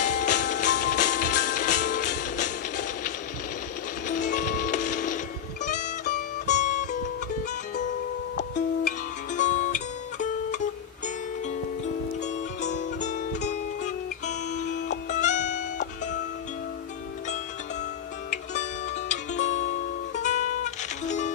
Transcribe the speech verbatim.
(no speech)